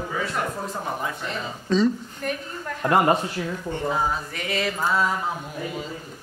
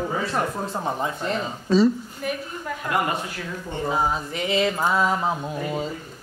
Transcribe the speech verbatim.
We're trying to focus on my life right now. Mm-hmm. Maybe you might have. No, that's what you're here for, bro.